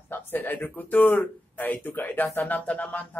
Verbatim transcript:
tak set hydrokultur. Uh, itu kaedah tanam tanaman